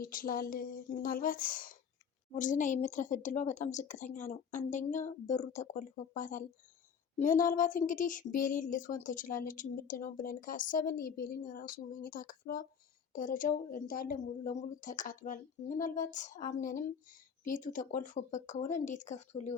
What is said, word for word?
ይችላል። ምናልባት ሙርዚና የመትረፍ እድሏ በጣም ዝቅተኛ ነው። አንደኛ በሩ ተቆልፎባታል። ምናልባት እንግዲህ ቤሊን ልትሆን ትችላለች የምትድነው ብለን ካሰብን የቤሊን ራሱ መኝታ ክፍሏ ደረጃው እንዳለ ሙሉ ለሙሉ ተቃጥሏል። ምናልባት አምነንም ቤቱ ተቆልፎበት ከሆነ እንዴት ከፍቶ ሊሆን